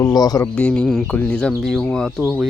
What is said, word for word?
Allah Rabbi min kulli dhanbi wa atubu